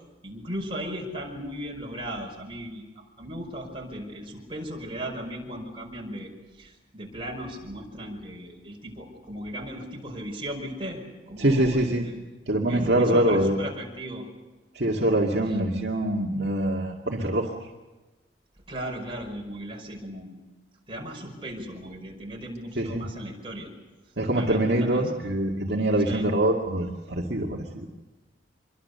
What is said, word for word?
Incluso ahí están muy bien logrados. A mí, a mí me gusta bastante el, el suspenso que le da también cuando cambian de, de planos y muestran que el tipo, como que cambian los tipos de visión, ¿viste? Como, sí, sí, sí, sí. Te lo ponen claro, claro. Es súper efectivo. Sí, eso es la visión, la visión uh, por infrarrojos. Claro, claro, como que le hace como... Te da más suspenso, como que te, te mete un poquito sí, sí. más en la historia. Es como en Terminator, que, que tenía la visión sí. de robot, parecido, parecido.